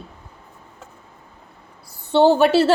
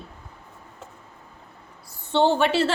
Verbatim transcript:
So what is the